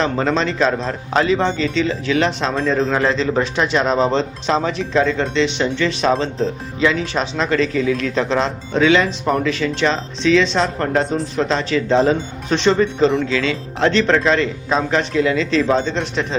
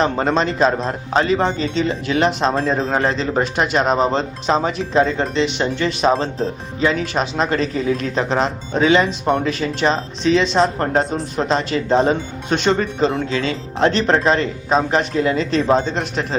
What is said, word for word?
मनमानी कारभार. अलिबाग येथील जिल्हा सामान्य रुग्णालयातील भ्रष्टाचाराबाबत सामाजिक कार्यकर्ते संजय सावंत यांनी शासनाकडे केलेली तक्रार. रिलायन्स फाउंडेशनच्या सी एस आर फंडातून स्वतःचे दालन सुशोभित करून घेणे आदी प्रकारे कामकाज केल्याने ते वादग्रस्त ठरले.